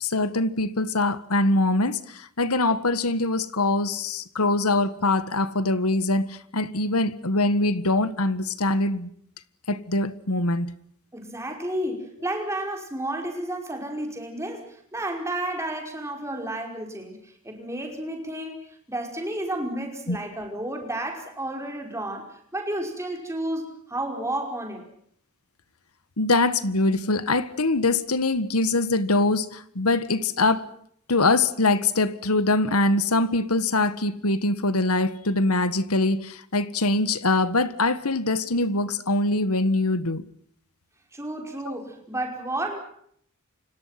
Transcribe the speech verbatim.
certain peoples are, and moments, like an opportunity was cross cross our path uh, for the reason, and even when we don't understand it at the moment. Exactly. Like when a small decision suddenly changes, the entire direction of your life will change. It makes me think destiny is a mix like a road that's already drawn, but you still choose how walk on it. That's beautiful. I think destiny gives us the doors, but it's up to us like step through them. And some people are keep waiting for the life to the magically like change. Uh, but I feel destiny works only when you do. True, true. But what?